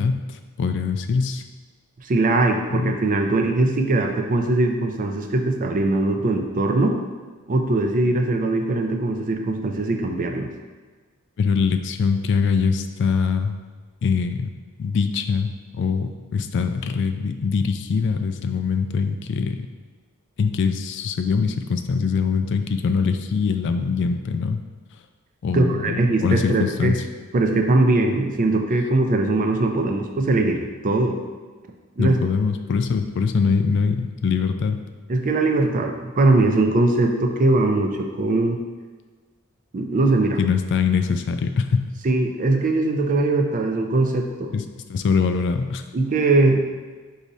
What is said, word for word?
podría decirse. Sí la hay, porque al final tú eliges si quedarte con esas circunstancias que te está brindando tu entorno o tú decidir hacer algo diferente con esas circunstancias y cambiarlas. Pero la elección que haga ya está eh, dicha o está redirigida desde el momento en que, en que sucedió mi circunstancia, desde el momento en que yo no elegí el ambiente, ¿no? Tú O, o la elegiste, pero es que, circunstancia. pero es que también siento que como seres humanos no podemos pues elegir todo. No Las- podemos, por eso, por eso no hay, no hay libertad. Es que la libertad para mí es un concepto que va mucho con, no sé, mira, Y no es tan innecesario. sí, es que yo siento que la libertad es un concepto Es- está sobrevalorado. y que